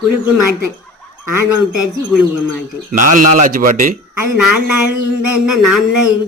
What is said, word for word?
குடுக்க மாட்டேன். ஆணை விட்டாச்சு, குடுக்க மாட்டேன். நாலு நாள் ஆச்சு பாட்டி. அது நாலு நாள் என்ன நாமளே